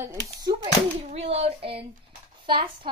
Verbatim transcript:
It's super easy to reload and fast time.